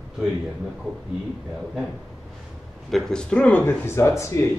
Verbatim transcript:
To je jednako i L M. Dakle, struja magnetizacije